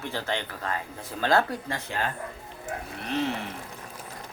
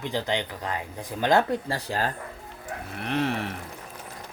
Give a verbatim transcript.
Malapit na tayo kakain kasi malapit na siya. Mm.